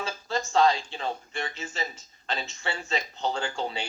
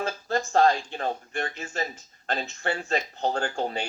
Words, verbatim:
On the flip side, you know, there isn't an intrinsic political nature